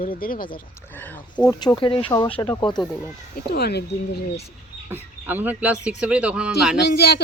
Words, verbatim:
ধরে ধরে বাজার। ওর চোখের এই সমস্যাটা কতদিনের? এটা অনেক দিন ধরে হয়েছে। আমরা ক্লাস সিক্স এ পড়ি তখন আমার মাইনাস